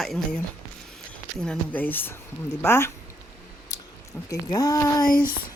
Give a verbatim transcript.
Kain na yun. Tingnan mo guys. Di ba? Okay guys.